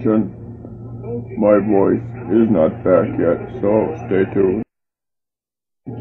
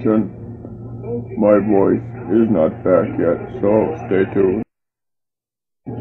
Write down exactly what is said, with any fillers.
My voice is not back yet, so stay tuned.